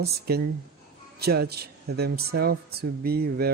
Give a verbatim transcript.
can judge themselves to be very